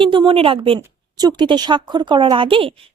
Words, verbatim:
কিন্তু মনে রাখবেন, চুক্তিতে স্বাক্ষর করার আগে